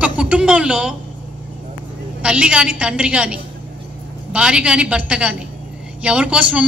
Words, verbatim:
ఒక కుటుంబంలో తల్లి గాని తండ్రి గాని భార్య గాని భర్త గాని ఎవరి కోసం